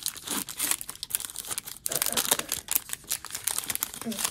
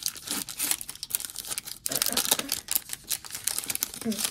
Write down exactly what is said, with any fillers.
(no speech)